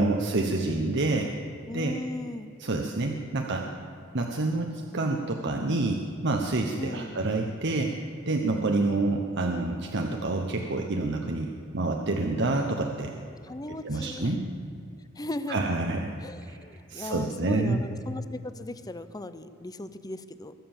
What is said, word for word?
スイス人で、うーん。で、そうですね、なんか、夏の期間とかに、まあ、スイスでうん。働いて、で、残りの、あの、期間とかを結構いろんな国回ってるんだとかって言ってま金持ち。したね。はいはいはい。いや、そうですすごいな、なんかそんなね。生活できたらかなり理想的ですけど。